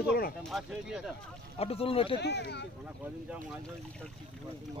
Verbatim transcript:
আচ্ছা ঠিক আছে। একটু চলুন একটু